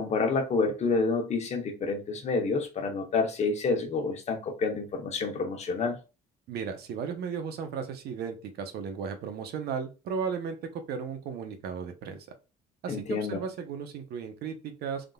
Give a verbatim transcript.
Comparar la cobertura de una noticia en diferentes medios para notar si hay sesgo o están copiando información promocional. Mira, si varios medios usan frases idénticas o lenguaje promocional, probablemente copiaron un comunicado de prensa. Así que observa Entiendo. si algunos incluyen críticas,